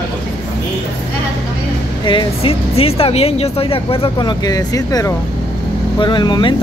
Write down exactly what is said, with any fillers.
Eh, sí, sí está bien, yo estoy de acuerdo con lo que decís, pero por el momento